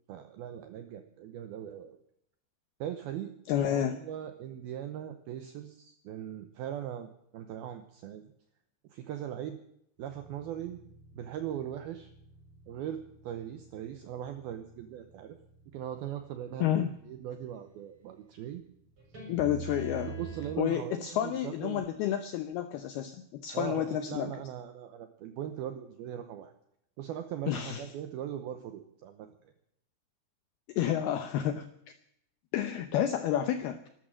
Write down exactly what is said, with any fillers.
فلا لا لعيب جامد، لعيب جامد قوي قوي قوي. تالت فريق تمام. هو انديانا بيسرز، لان فعلا انا أنا متابعهم السنه دي، وفي كذا لعيب لفت نظري بالحلو والوحش. غير تايريس، تايريس انا بحب تايريس جدا، انت عارف، يمكن هو تاني اكتر لعيب بحبه في مم. الان دلوقتي بعد بعد تري. بعد شويه. بص اللعيبه اللي واتس حواليه فاني ان هم دخلوا. الاثنين نفس المركز اساسا، اتس فاني ان هم اه الاثنين نفس لا لا، المركز. انا انا انا البوينت جارد بالنسبه لي رقم واحد. بص انا اكتر مراكز بحبها البوينت جارد والباور فورورد عامه يعني. تحس على فكره،